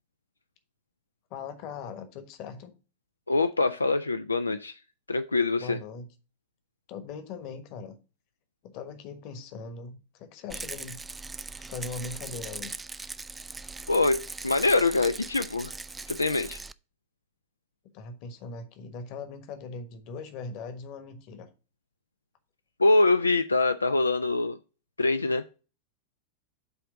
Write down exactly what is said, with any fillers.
Fala, cara, tudo certo? Opa, fala Júlio, boa noite. Tranquilo, e Boa você? noite. Tô bem também, cara. Eu tava aqui pensando, o que é que você acha da gente fazer uma brincadeira hoje? Pô, maneiro, cara. Que tipo? Você tem em mente? Eu tava pensando aqui daquela brincadeira de duas verdades e uma mentira. Pô, eu vi, tá, tá rolando trend, né?